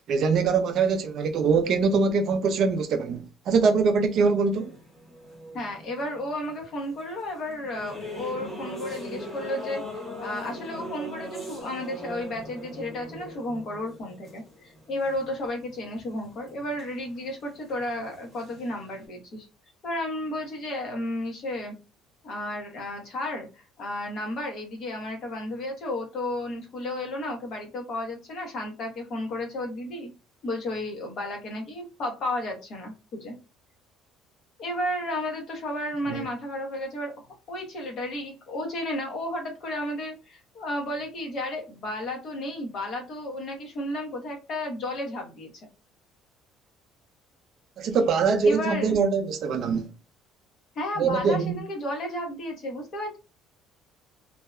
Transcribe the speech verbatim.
Result নিয়ে কারো মাথা ব্যথা ছিল না, কিন্তু ও কেন তোমাকে ফোন করছিল আমি বুঝতে পারি না। আচ্ছা, তারপরে ব্যাপারটা কি হল বলো তো? হ্যাঁ, এবার ও আমাকে ফোন করলো। এবার আহ, ওর ফোন করে জিজ্ঞেস করলো যে আহ, আসলে ও ফোন করেছে সু- আমাদের সা- ওই ব্যাচের যে ছেলেটা আছে না, শুভঙ্কর, ওর ফোন থেকে। এবার ও তো সবাইকে চেনে, শুভঙ্কর। এবার রিক জিজ্ঞেস করছে তোরা কত কি নাম্বার পেয়েছিস। এবার আমি বলছি যে উম, ইসে আর আহ, ছাড় নাম্বার। এইদিকে আমার একটা বান্ধবী আছে, ও তো স্কুলেও এলো না, ওকে বাড়িতেও পাওয়া যাচ্ছে না। শান্তাকে ফোন করেছে ওর দিদি, বলছে ওই বালাকে নাকি পা- পাওয়া যাচ্ছে না খুঁজে। এবার আমাদের তো সবার মানে মাথা খারাপ হয়ে গেছে। এবার ওই ছেলেটা রিক, ও চেনে না, ও হঠাৎ করে আমাদের আহ, বলে কি যে আরে বালা তো নেই, বালা তো নাকি শুনলাম কোথায় একটা জলে ঝাঁপ দিয়েছে। আচ্ছা, তো বালা জলে ঝাঁপ এবার দেওয়ার কারণটা আমি বুঝতে পারলাম না। হ্যাঁ, মানে এটা কি বালা এমনি- সেদিনকে জলে ঝাঁপ দিয়েছে, বুঝতে পারছি।